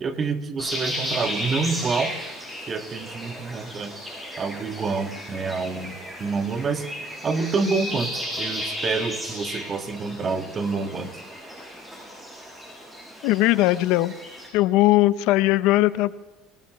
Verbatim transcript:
Eu acredito que você vai encontrar algo não igual, e acredito que encontra algo igual, né, a um, um amor, mas algo tão bom quanto. Eu espero que você possa encontrar algo tão bom quanto. É verdade, Léo. Eu vou sair agora, tá?